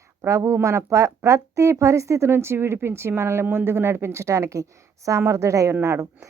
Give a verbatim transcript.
ప్రభు మన ప ప్రతి పరిస్థితి నుంచి విడిపించి మనల్ని ముందుకు నడిపించడానికి సమర్థుడై ఉన్నాడు.